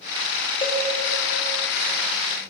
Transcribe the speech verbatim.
(no speech)